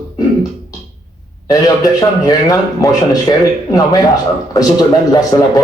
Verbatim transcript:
Any objection? Hearing none, motion is carried. Now, may I ask? Mister Chairman, last na lang po.